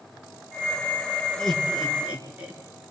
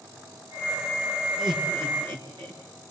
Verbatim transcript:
(no speech)